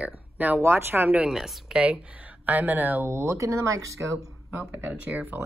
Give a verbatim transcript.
Now watch how I'm doing this, okay? I'm gonna look into the microscope. Oh, I got a chair falling.